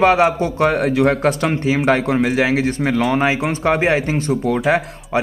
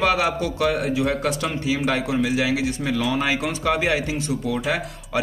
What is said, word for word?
बाद आपको जो है कस्टम थीम्ड आइकॉन मिल जाएंगे जिसमें लॉन आइकॉन्स का भी आई थिंक सपोर्ट है और